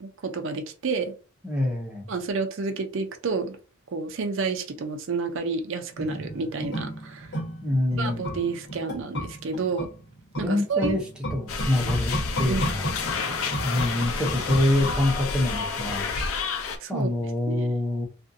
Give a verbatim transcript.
ことができて、まあ、ええそれを続けていくと、こう潜在意識ともつながりやすくなるみたいなうのがボん。ディスキャンなんですけど、なんか潜そういう、在意識とつながるっていうのは、うん、ちょっとどういう感覚なのか、あそうですね。のー